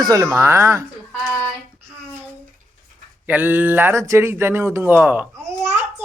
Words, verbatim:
சொல்லுமா. எல்லாரும் செடிக்கு தண்ணி ஊத்துங்கோ.